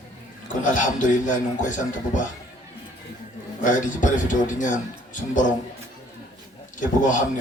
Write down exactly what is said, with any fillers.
kon alhamdulilah ñu ngi koy sant bu baax waaye di ci profité di ñaan suñu borom képp koo xam ne